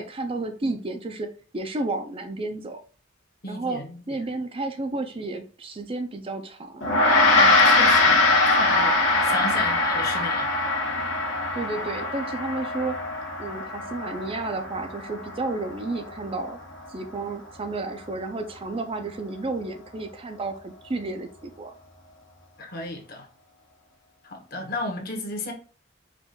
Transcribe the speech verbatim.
看到的地点就是也是往南边走，然后那边开车过去也时间比较长。确实，想想也是那样。对对对，但是他们说，嗯，塔斯马尼亚的话就是比较容易看到极光，相对来说，然后强的话就是你肉眼可以看到很剧烈的极光。可以的。好的，那我们这次就先